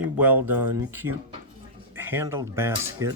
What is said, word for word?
well done, cute handled basket.